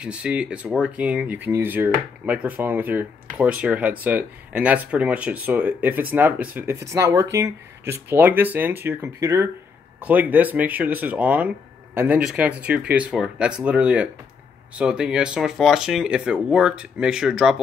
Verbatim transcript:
You can see it's working. You can use your microphone with your Corsair headset, and that's pretty much it. So if it's not if it's not working, just plug this into your computer, click this, make sure this is on, and then just connect it to your P S four. That's literally it. So thank you guys so much for watching. If it worked, make sure to drop a